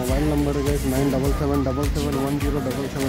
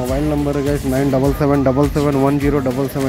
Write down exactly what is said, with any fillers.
mobile number है nine double seven double seven one zero double seven